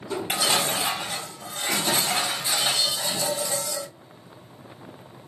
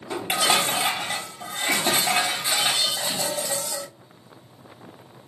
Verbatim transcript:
(no speech)